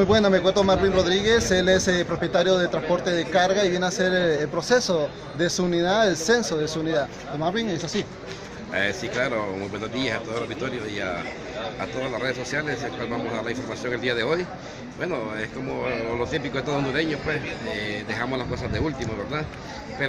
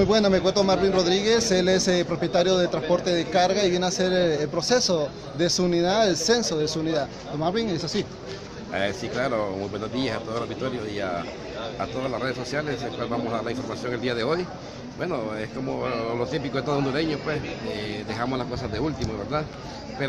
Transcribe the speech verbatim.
Muy bueno, me cuento Marvin Rodríguez, él es eh, propietario de transporte de carga y viene a hacer eh, el proceso de su unidad, el censo de su unidad. Marvin, ¿es así? Eh, sí, claro, muy buenos días a todo el auditorio y a, a todas las redes sociales, el cual vamos a dar la información el día de hoy. Bueno, es como lo típico de todo hondureño, pues, eh, dejamos las cosas de último, ¿verdad? Pero